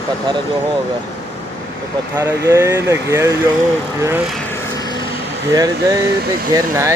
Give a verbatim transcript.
પથારે જો હો હવે તો પથારે જઈને ઘેર જવો ઘેર ઘેર જઈ ઘેર ના